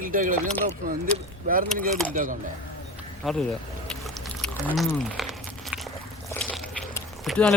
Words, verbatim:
വേറെ